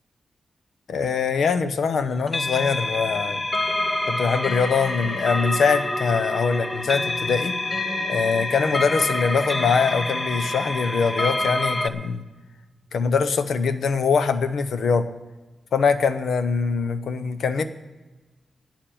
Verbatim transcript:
آه، يعني بصراحة من وأنا صغير، آه، كنت بحب الرياضة من آه، من ساعة آه، هقول لك من ساعة ابتدائي. آه، كان المدرس اللي باخد معاه أو كان بيشرح لي الرياضيات، يعني كان كان مدرس شاطر جدا وهو حببني في الرياضة. فأنا كان كن- كان